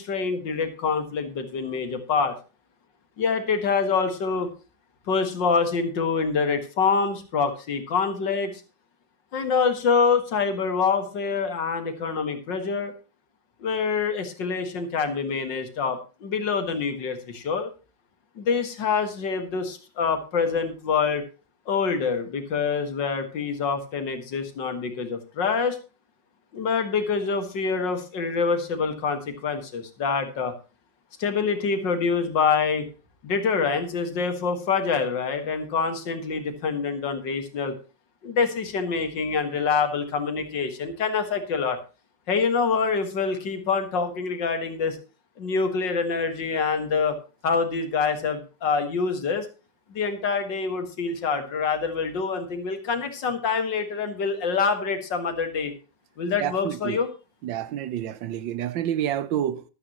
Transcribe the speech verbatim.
strained direct conflict between major powers. Yet it has also pushed wars into indirect forms, proxy conflicts, and also cyber warfare and economic pressure, where escalation can be managed up below the nuclear threshold. This has shaped this uh, present world older because where peace often exists not because of trust but because of fear of irreversible consequences. That uh, stability produced by deterrence is therefore fragile, right, and constantly dependent on rational decision making and reliable communication can affect a lot. Hey, you know what? If we'll keep on talking regarding this nuclear energy and uh, how these guys have uh, used this, the entire day would feel shorter. Rather, we'll do one thing. We'll connect some time later and we'll elaborate some other day. Will that work for Definitely, you? definitely, definitely, definitely. We have to